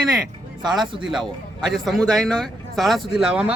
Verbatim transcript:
શાળા સુધી લાવો. આજે સમુદાયને શાળા સુધી લાવવામાં